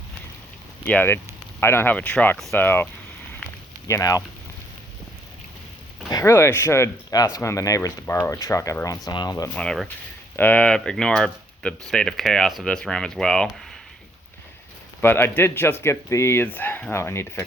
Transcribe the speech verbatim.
yeah, it, I don't have a truck, so, you know. Really, I should ask one of the neighbors to borrow a truck every once in a while, but whatever. Uh, ignore the state of chaos of this room as well. But I did just get these. Oh, I need to fix